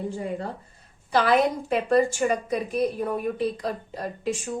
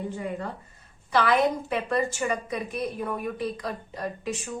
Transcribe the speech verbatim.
मिल जाएगा। कायन पेपर छिड़क करके you know you take a tissue